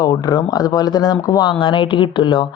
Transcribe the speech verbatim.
പൗഡറും അതുപോലെ തന്നെ നമുക്ക് വാങ്ങാനായിട്ട് കിട്ടുമല്ലോ